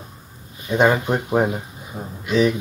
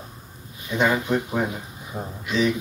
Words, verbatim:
इधर कोई कोई ना एक